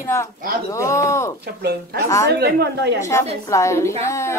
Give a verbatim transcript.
Nè. Vô. Sắp lường. Sắp lường đi.